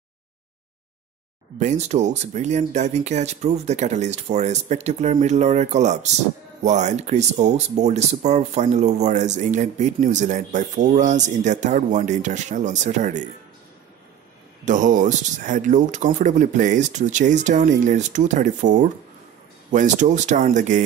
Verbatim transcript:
Ben Stokes' brilliant diving catch proved the catalyst for a spectacular middle-order collapse, while Chris Oakes bowled a superb final over as England beat New Zealand by four runs in their third one-day international on Saturday. The hosts had looked comfortably placed to chase down England's two thirty-four when Stokes turned the game